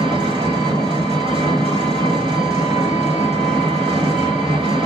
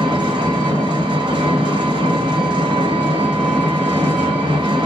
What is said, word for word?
(no speech)